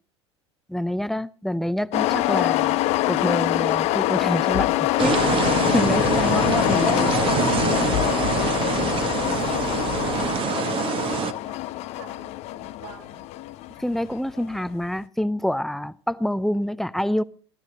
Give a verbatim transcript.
Gần đây nhất á, gần đây nhất chắc là cuộc đời khi cô dành cho bạn quả quýt. Mình đấy cũng đang ngon ngon mình đấy. Phim đấy cũng là phim Hàn mà, phim của Park Bo Gum với cả ai Yêu.